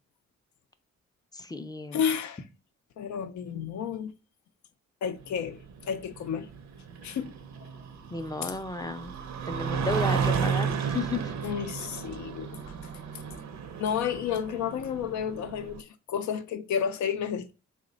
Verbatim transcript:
Sí. Pero ni modo, hay que, hay que comer. Ni modo, tenemos deudas que pagar. Ay, sí. No, y aunque no tengamos deudas, hay muchas cosas que quiero hacer y necesito